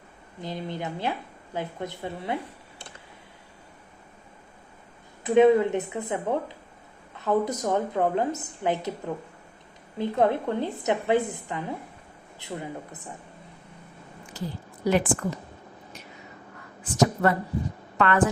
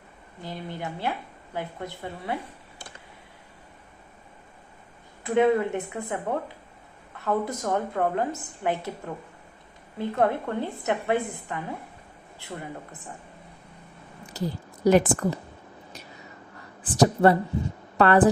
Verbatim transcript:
నేను మీ Ramya, life coach for women. Today we will discuss about how to solve problems like a pro. మీకు అవి కొన్ని step wise ఇస్తాను, చూడండి ఒకసారి. Okay, let's go. Step one, pause